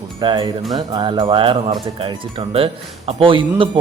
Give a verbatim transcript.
ഫുഡായിരുന്നു, നല്ല വയറ് നിറച്ച് കഴിച്ചിട്ടുണ്ട്. അപ്പോൾ ഇന്ന്